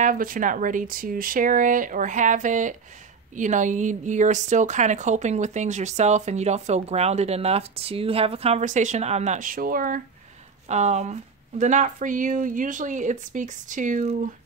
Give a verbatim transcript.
have, but you're not ready to share it or have it. You know, you, you're still kind of coping with things yourself and you don't feel grounded enough to have a conversation. I'm not sure. Um, the not for you, usually it speaks to